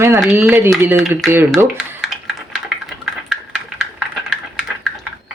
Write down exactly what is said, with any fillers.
നല്ല രീതിയിൽ കിട്ടുകയുള്ളൂ.